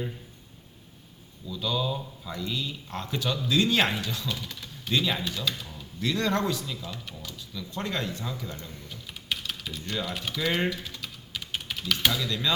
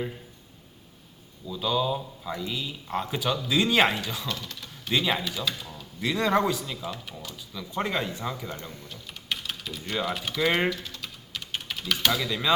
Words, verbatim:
오더 바이 아 그쵸 는이 아니죠. 는이 아니죠. 어, 는을 하고 있으니까 어, 어쨌든 쿼리가 이상하게 날려온 거죠. 뉴 아티클 리스트 하게 되면